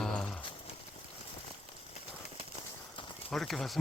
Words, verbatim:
어렵게 봤습니다.